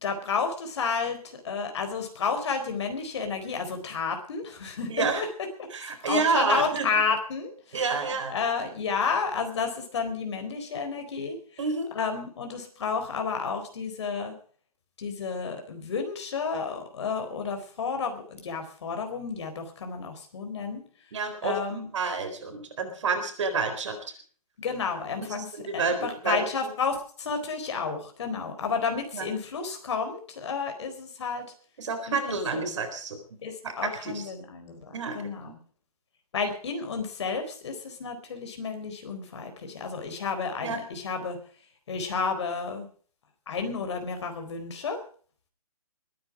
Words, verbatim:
da braucht es halt, äh, also es braucht halt die männliche Energie, also Taten. Ja, Es braucht schon ja, auch Taten. ja, ja. Äh, ja, also das ist dann die männliche Energie. Mhm. Ähm, und es braucht aber auch diese, diese Wünsche äh, oder Forderungen, ja, Forderungen, ja doch, kann man auch so nennen. Ja, und Ähm, Offenheit und Empfangsbereitschaft. Genau, Das sind die beiden, beiden. Empfangsbereitschaft braucht es natürlich auch, genau. Aber damit es in Ja. Fluss kommt, äh, ist es halt, Ist auch Handeln angesagt, so ist auch aktiv. Handeln angesagt, Ja, genau. genau. Weil in uns selbst ist es natürlich männlich und weiblich. Also ich habe ein, ja, ich habe, ich habe einen oder mehrere Wünsche